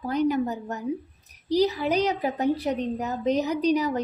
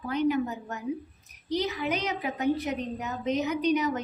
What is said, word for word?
point number one, ಈ ಹಳೆಯ ಪ್ರಪಂಚದಿಂದ ಬೇಹದ್ದಿನ